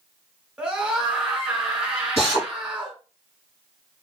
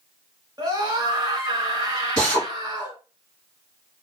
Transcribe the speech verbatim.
(no speech)